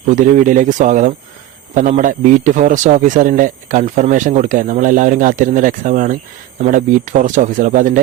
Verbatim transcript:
പുതിയൊരു വീഡിയോയിലേക്ക് സ്വാഗതം. അപ്പം നമ്മുടെ ബീറ്റ് ഫോറസ്റ്റ് ഓഫീസറിന്റെ കൺഫർമേഷൻ കൊടുക്കാൻ നമ്മളെല്ലാവരും കാത്തിരുന്നൊരു എക്സാമാണ് നമ്മുടെ ബീറ്റ് ഫോറസ്റ്റ് ഓഫീസർ. അപ്പോൾ അതിന്റെ